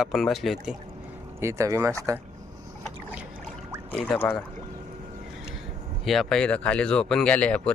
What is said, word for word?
आपण बसली होती इथं बी मस्त. इथं बघा या पाहिजे खाली झोपून गेले.